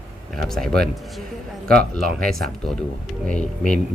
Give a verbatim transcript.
นะครับสายเบิ้ลก็ลองให้สามตัวดูไม่ไม่